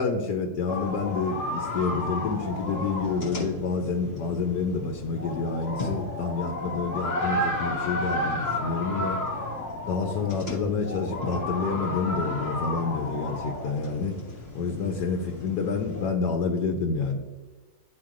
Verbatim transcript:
Güzelmiş, evet, devamlı ben de isteyebilirdim çünkü dediğim gibi böyle bazen bazen benim de başıma geliyor aynısı. Tam yatmadan önce aklıma çok bir şey geldiğini düşünüyorum ama daha sonra hatırlamaya çalışıp da hatırlayamadığım da oluyor falan böyle gerçekten yani. O yüzden senin fikrinde ben ben de alabilirdim yani.